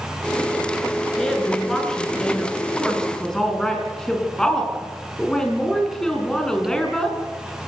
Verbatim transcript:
Andrew watching, and of course it was all right to kill Bob, but when Mourne killed one of their buttons,